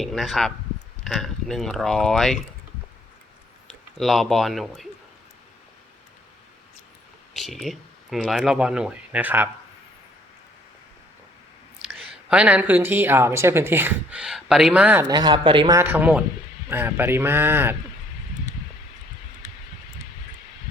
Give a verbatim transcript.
นะครับอ่าหนึ่งร้อยรอบหน่วยโอเคหนึ่งร้อยรอบหน่วยนะครับเพราะฉะนั้นพื้นที่อ่าไม่ใช่พื้นที่ปริมาตรนะครับปริมาตรทั้งหมดอ่าปริมาตร